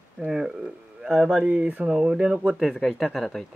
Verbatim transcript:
うん、あまりその売れ残ったやつがいたからといって